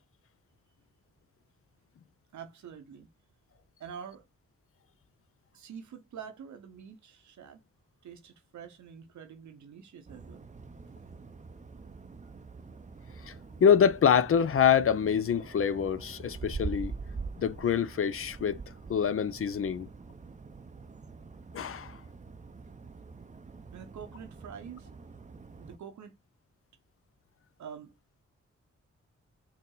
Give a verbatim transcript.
Absolutely. And our seafood platter at the beach shack tasted fresh and incredibly delicious as well. You know, that platter had amazing flavors, especially the grilled fish with lemon seasoning. And the coconut fries, the coconut um,